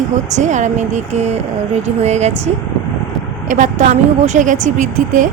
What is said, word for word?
হচ্ছে আর আমি এদিকে রেডি হয়ে গেছি। এবার তো আমিও বসে গেছি বৃদ্ধিতে।